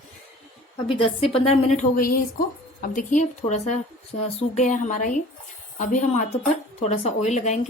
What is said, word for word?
अभी दस से पंद्रह मिनट हो गई है इसको। अब देखिए थोड़ा सा सूख गया हमारा ये। अभी हम हाथों पर थोड़ा सा ऑयल लगाएंगे।